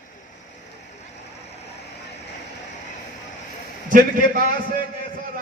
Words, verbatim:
जिनके पास एक ऐसा